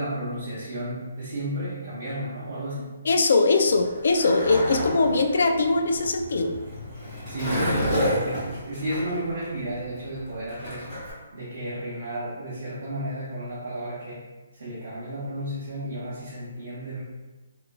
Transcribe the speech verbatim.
la pronunciación de siempre y cambiarla, ¿no? O algo así. Eso, eso, eso, e es como bien creativo en ese sentido. Sí, sí es una muy buena actividad el hecho de poder hacer eso, de que rimar de cierta manera con una palabra que se le cambie la pronunciación y aún así se entiende.